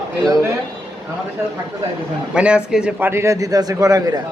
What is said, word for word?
মানে আজকে যে পার্টিটা দিতে আছে গড়াগড়া